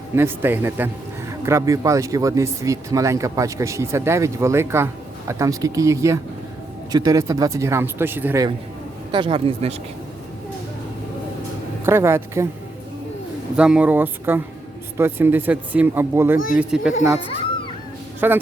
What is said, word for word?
не встигнете. Крабові палички водний світ, маленька пачка шістдесят дев'ять, велика, а там скільки їх є? чотириста двадцять грам, сто шість гривень. Теж гарні знижки. Креветки, заморозка, сто сімдесят сім, а були двісті п'ятнадцять.